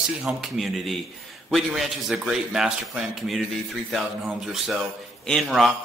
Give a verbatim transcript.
Home community. Whitney Ranch is a great master plan community, three thousand homes or so in Rock.